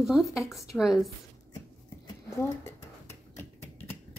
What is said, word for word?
I love extras. Look.